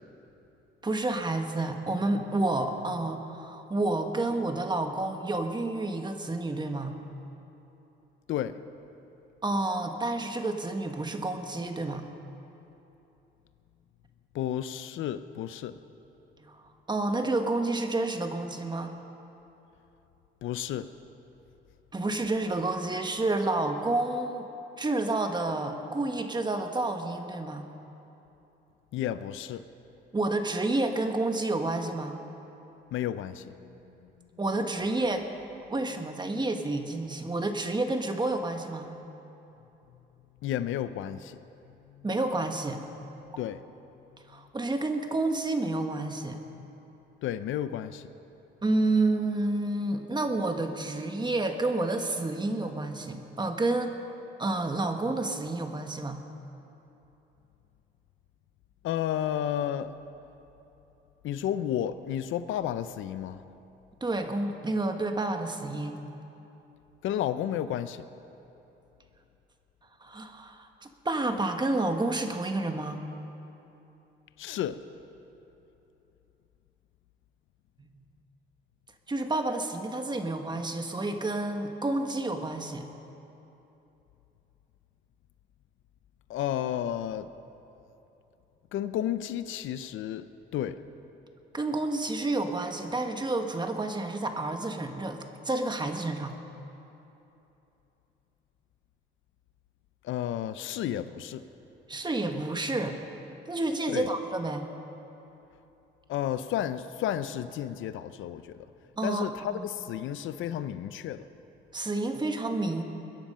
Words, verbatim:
不是孩子，我们我呃，我跟我的老公有孕育一个子女，对吗？对，哦，但是这个子女不是公鸡，对吗？不是，不是，哦，那这个公鸡是真实的公鸡吗？不是，不是真实的公鸡，是老公制造的，故意制造的噪音，对吗？也不是，我的职业跟公鸡有关系吗？没有关系。我的职业为什么在夜里进行？我的职业跟直播有关系吗？也没有关系。没有关系，对，我的职业跟公鸡没有关系。对，没有关系。嗯，那我的职业跟我的死因有关系？呃，跟呃老公的死因有关系吗？呃，你说我，你说爸爸的死因吗？对公那个对爸爸的死因，跟老公没有关系。爸爸跟老公是同一个人吗？是，就是爸爸的死因跟他自己没有关系，所以跟公鸡有关系。呃，跟公鸡其实对。跟公鸡其实有关系，但是这个主要的关系还是在儿子身，这在这个孩子身上。呃，是也不是。是也不是，那就是间接导致对，的呗。呃，算算是间接导致的，我觉得。但是他这个嗯，死因是非常明确的。死因非常明